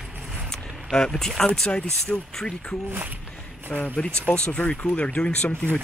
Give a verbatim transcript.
Uh, but the outside is still pretty cool. Uh, but it's also very cool. They're doing something with